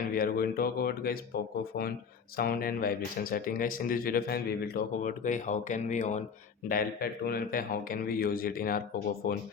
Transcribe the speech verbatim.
We are going to talk about guys Poco phone sound and vibration setting. Guys, in this video fan we will talk about guys how can we on dial pad tone and how can we use it in our Poco phone.